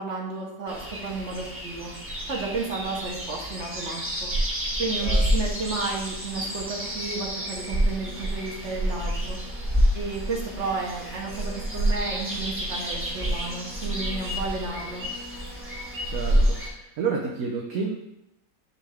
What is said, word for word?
parlando, sta scoprendo in modo attivo, sta già pensando alla sua risposta in automatico, quindi non si mette mai in ascolto attivo a cercare di comprendere il punto di vista dell'altro, e questo però è, è una cosa che secondo me è intrinseca all'essere umano, quindi bisogna un po' allenarlo. Certo. Allora ti chiedo che